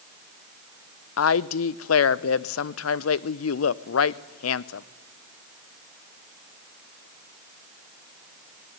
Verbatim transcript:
I declare, Bibbs, sometimes lately you look right handsome.